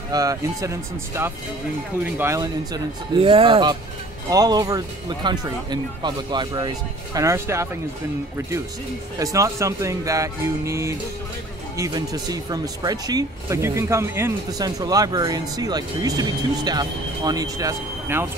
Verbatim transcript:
uh, incidents and stuff, including violent incidents, yeah. are up all over the country in public libraries, and our staffing has been reduced. It's not something that you need even to see from a spreadsheet. Like, yeah. you can come in the Central Library and see, like, there used to be two staff on each desk, now it's